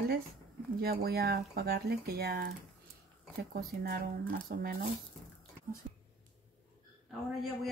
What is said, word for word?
Ya voy a apagarle, que ya se cocinaron más o menos. Ahora ya voy a